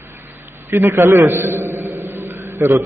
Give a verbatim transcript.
Είναι καλές ερωτήσεις.